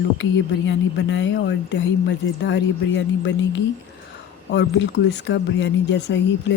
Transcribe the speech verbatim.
आलू की ये बिरयानी बनाएं और इंतहाई मज़ेदार ये बिरयानी बनेगी और बिल्कुल इसका बिरयानी जैसा ही